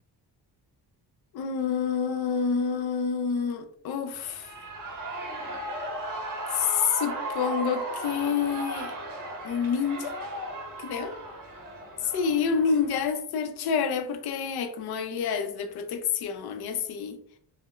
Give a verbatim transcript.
Mm, uf, supongo que un ninja, creo. Sí, un ninja es ser chévere porque hay como habilidades de protección y así.